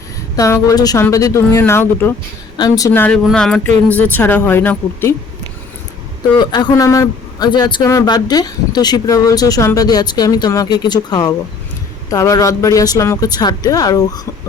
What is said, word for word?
তো আমাকে বলছে সম্পাদি তুমিও নাও দুটো। আমি বলছি না রে বোনো, আমার ট্রেন্ডসের ছাড়া হয় না কুর্তি। তো এখন আমার যে আজকে আমার বার্থডে, তো শিপ্রা বলছে সম্পাদি আজকে আমি তোমাকে কিছু খাওয়াবো। তো আবার রথবাড়ি আসলাম ওকে ছাড়তে, আর